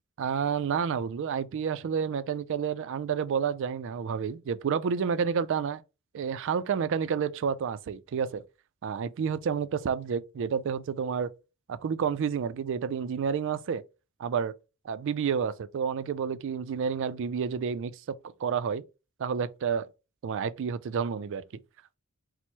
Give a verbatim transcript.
আহ না না বন্ধু, আইপি আসলে মেকানিক্যালের আন্ডারে বলা যায় না ওভাবেই, যে পুরাপুরি যে মেকানিক্যাল তা না। এ, হালকা মেকানিক্যালের ছোঁয়া তো আছেই, ঠিক আছে। আইপি হচ্ছে এমন একটা সাবজেক্ট যেটাতে হচ্ছে তোমার আহ, খুবই কনফিউজিং আর কি, যে এটাতে ইঞ্জিনিয়ারিং আছে, আবার বিবিএও আছে। তো অনেকে বলে কি ইঞ্জিনিয়ারিং আর বিবিএ যদি মিক্স আপ করা হয় তাহলে একটা তোমার আইপি হচ্ছে জন্ম নিবে আর কি।